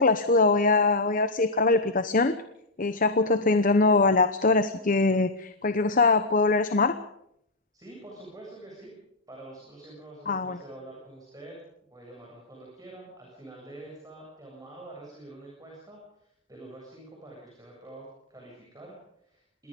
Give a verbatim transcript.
la ayuda, voy a, voy a ver si descargo la aplicación. Eh, ya justo estoy entrando a la App Store, así que cualquier cosa puedo volver a llamar. Sí, por supuesto que sí. Para nosotros siempre va a ser un Ah, bueno. placer hablar con usted. Puede llamarnos cuando quiera. Al final de esta llamada va a recibir una encuesta del uno al cinco para que usted me pueda calificar.